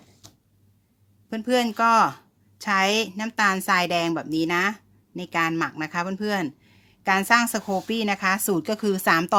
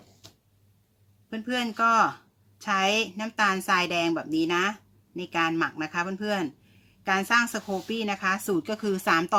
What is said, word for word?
เพื่อนๆก็ใช้น้ำตาลทรายแดงแบบนี้นะในการหมักนะคะเพื่อนๆการสร้างสโคปี้นะคะสูตรก็คือสามต่อ